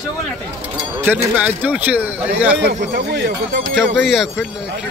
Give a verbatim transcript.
كان ما عندوش ياخذ توقيه كل